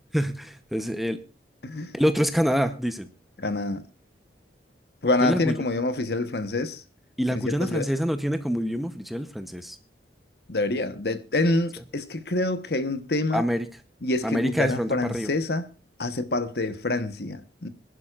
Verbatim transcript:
Entonces, el, el otro es Canadá, dicen. Canadá. Entonces, Canadá la tiene como Guya- idioma oficial el francés y la en Guyana ciertas ciudades. Francesa no tiene como idioma oficial el francés. Debería. De- en- es que creo que hay un tema América. y es que América es Guyana frontera para arriba. Francesa hace parte de Francia.